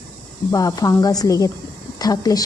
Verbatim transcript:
বা ফাঙ্গাস লেগে থাকলে